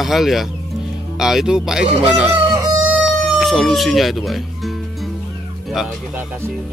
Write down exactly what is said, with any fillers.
Mahal ya. Nah itu Pak E gimana solusinya itu Pak E? Ya kita kasih